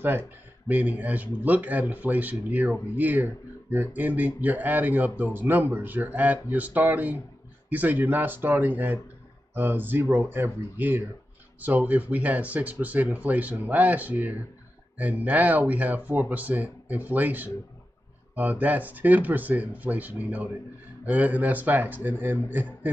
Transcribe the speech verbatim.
effect. Meaning, as you look at inflation year over year, you're ending, you're adding up those numbers. You're at, you're starting. He said you're not starting at uh, zero every year. So if we had six percent inflation last year, and now we have four percent inflation, uh, that's ten percent inflation. He noted, uh, and that's facts. And and. and